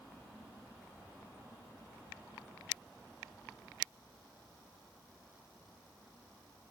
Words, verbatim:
(no speech)